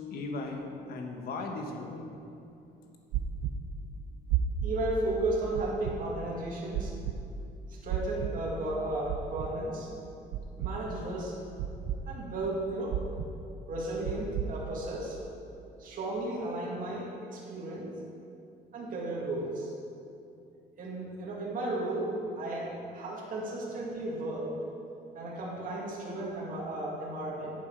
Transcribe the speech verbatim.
E Y and why this role? E Y focused on helping organizations strengthen uh, go- uh, governance, manage risk, and build, you know, resilient uh, process, strongly aligned by experience and career goals. In you know, in my role, I have consistently worked in a compliance-driven envi- uh, environment